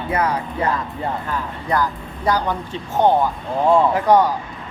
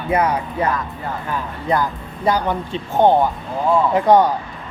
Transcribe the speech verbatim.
ยากยากยากค่ะยากยากมันจิบคออ่ะแล้วก็